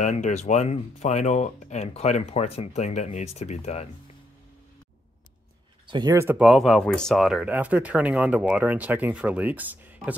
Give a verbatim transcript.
And there's one final and quite important thing that needs to be done. So here's the ball valve we soldered. After turning on the water and checking for leaks, it's